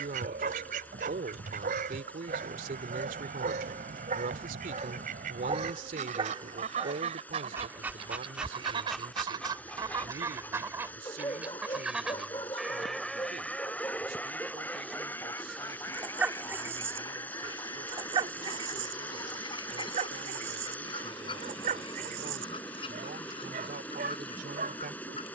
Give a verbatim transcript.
beyond all are equally or sedimentary origin. Roughly speaking, one may say they were all deposited at the bottom of some ancient sea. Immediately, a series of changes arose. One of the big, the speed of rotation of Earth's cycle, allowing bodies that could have been further away or expanded evolution to have lasted longer. Long time without fire would jam back